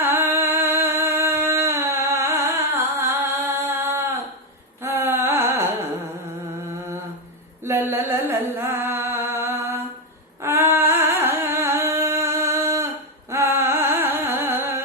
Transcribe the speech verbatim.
la la la la la